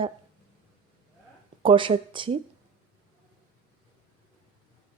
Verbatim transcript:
কষাচ্ছি।